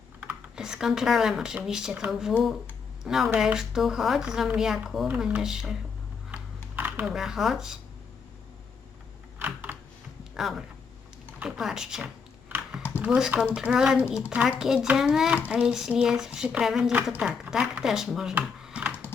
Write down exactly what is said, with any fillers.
Z kontrolem oczywiście to W. Dobra, już tu chodź, zombiaku, będziesz się... Dobra, chodź. Dobra. I patrzcie. W z kontrolem i tak jedziemy, a jeśli jest przy krawędzi, to tak. Tak też można.